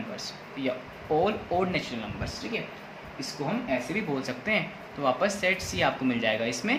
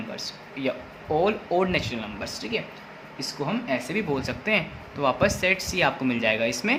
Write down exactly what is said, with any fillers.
Numbers या all odd natural numbers, ठीक है। इसको हम ऐसे भी बोल सकते हैं। तो वापस सेट सी आपको मिल जाएगा इसमें